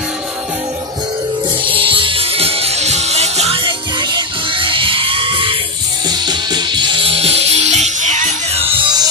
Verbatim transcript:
(no speech)